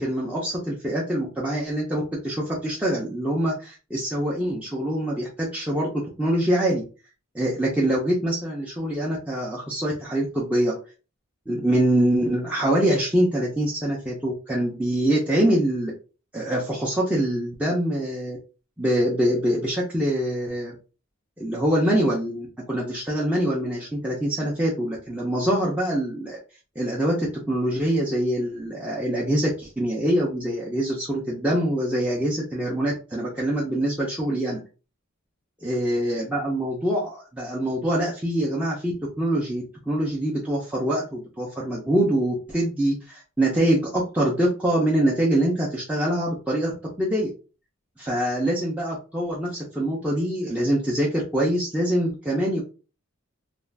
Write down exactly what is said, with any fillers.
كان من أبسط الفئات المجتمعية اللي أنت ممكن تشوفها بتشتغل، اللي هم السواقين، شغلهم ما بيحتاجش برضه تكنولوجي عالي. آآ لكن لو جيت مثلًا لشغلي أنا كأخصائي تحاليل طبية، من حوالي عشرين، تلاتين سنة فاتوا كان بيتعمل آآ فحوصات الدم ب ب ب بشكل اللي هو الmanual. إحنا كنا بنشتغل manual من عشرين، تلاتين سنة فاتوا، لكن لمّا ظهر بقى ال الأدوات التكنولوجية زي ال الأجهزة الكيميائية وزي أجهزة صورة الدم وزي أجهزة الهرمونات، أنا باكلمك بالنسبة لشغلي أنا. آآ بقى الموضوع بقى الموضوع لأ، في يا جماعة في تكنولوجي، التكنولوجي دي بتوفّر وقت وبتوفّر مجهود وبتدّي نتايج أكتر دقة من النتايج اللي أنت هتشتغلها بالطريقة التقليدية. فلازم بقى تطوّر نفسك في النقطة دي، لازم تذاكر كويس، لازم كمان